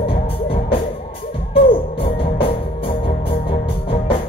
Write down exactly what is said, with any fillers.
(no speech)